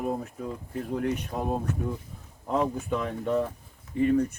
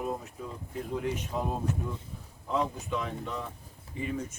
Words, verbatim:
olmuştu. Füzuli işgal olmuştu. Ağustos ayında yirmi üç